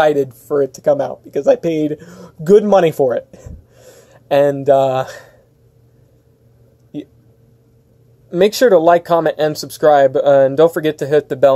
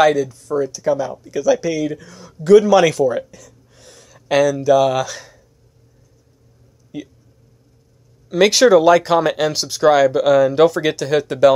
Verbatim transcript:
excited for it to come out because I paid good money for it. And uh, make sure to like, comment, and subscribe. Uh, and don't forget to hit the bell